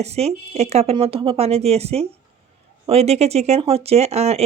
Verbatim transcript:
এক কাপের মতো হবে পানি দিয়েছি। ওইদিকে চিকেন হচ্ছে আর